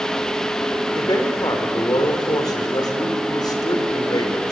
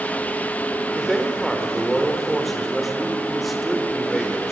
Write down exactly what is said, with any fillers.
The better part of the world orchard was ruled with strict obedience.